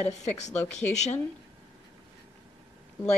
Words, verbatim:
at a fixed location,